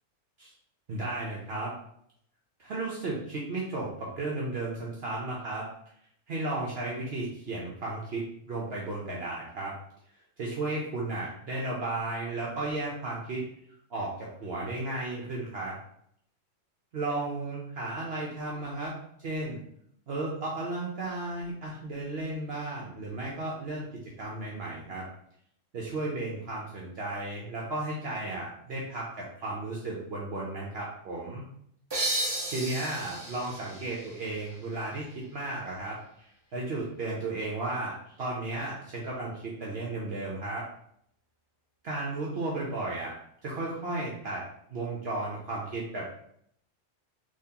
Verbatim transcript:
ได้เลยครับถ้ารู้สึกคิดไม่จบกับเรื่องเดิมๆซ้ำๆนะครับให้ลองใช้วิธีเขียนความคิดลงไปบนกระดาษครับจะช่วยให้คุณอ่ะได้ระบายแล้วก็แยกความคิดออกจากหัวได้ง่ายยิ่งขึ้นครับลองหาอะไรทำนะครับเช่นเออออกกำลังกายอ่ะเดินเล่นบ้างหรือไม่ก็เลือกกิจกรรมใหม่ๆครับจะช่วยเบนความสนใจแล้วก็ให้ใจอ่ะได้พักจากความรู้สึกวนๆนะครับผม ทีเนี้ยลองสังเกตตัวเองเวลาที่คิดมากอะครับแล้วจุดเตือนตัวเองว่าตอนเนี้ยฉันกำลังคิดแต่เรื่องเดิมๆครับการรู้ตัวบ่อยๆอะจะค่อยๆตัดวงจรความคิดแบบ